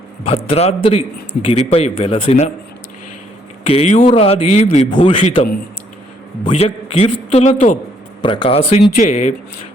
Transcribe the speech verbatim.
భద్రాద్రి గిరిపై వెలసిన కేయూరాది విభూషితం భుజకీర్తులతో ప్రకాశించే